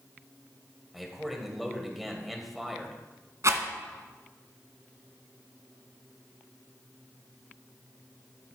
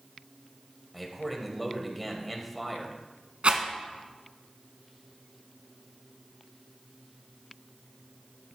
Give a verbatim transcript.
I accordingly loaded again and fired.